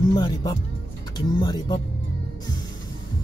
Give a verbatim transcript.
Gimmari bop, gimmari bop.